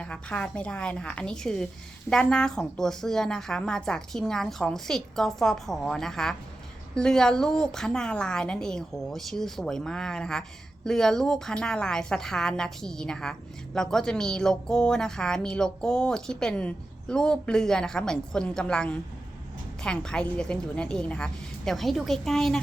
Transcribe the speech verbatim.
นะคะพลาดไม่ได้นะคะอันนี้คือด้านหน้าของตัวเสื้อนะคะมาจากทีมงานของศิษย์กฟผ.นะคะเรือลูกพระนารายณ์นั่นเองโหชื่อสวยมากนะคะเรือลูกพระนารายณ์สถานนาทีนะคะแล้วก็จะมีโลโก้นะคะมีโลโก้ที่เป็นรูปเรือนะคะเหมือนคนกำลังแข่งพายเรือกันอยู่นั่นเองนะคะเดี๋ยวให้ดูใกล้ๆนะ